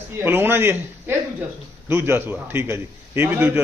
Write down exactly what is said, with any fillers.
ਪਲੂਣ ਆ ਜੀ ਇਹ? ਇਹ ਦੂਜਾ ਸੂਆ। ਦੂਜਾ ਸੂਆ, ਠੀਕ ਹੈ ਜੀ। ਇਹ ਵੀ ਦੂਜਾ